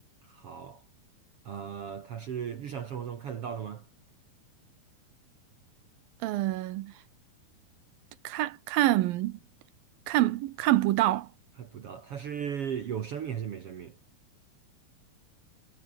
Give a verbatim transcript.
好，呃，它是日常生活中看得到的吗？嗯，看看看看不到。看不到。它是有生命还是没生命？